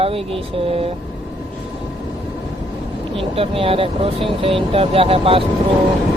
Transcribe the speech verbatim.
આવી ગઈ છે ઇન્ટરની આરે ક્રોસિંગ છે. ઇન્ટર જાહે પાસ થ્રુ